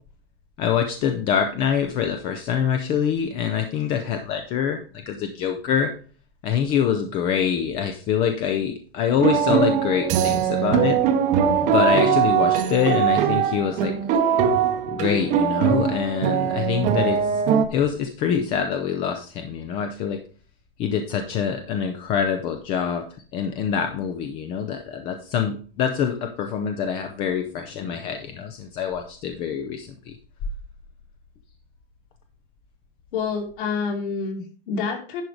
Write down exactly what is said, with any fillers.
I watched The Dark Knight for the first time actually, and I think that Heath Ledger, like as the Joker, I think he was great. I feel like I I always saw like great things about it, but I actually watched it and I think he was like great, you know. And I think that it's it was it's pretty sad that we lost him, you know. I feel like he did such a an incredible job in, in that movie, you know. That that's some that's a, a performance that I have very fresh in my head, you know, since I watched it very recently. Well, um, that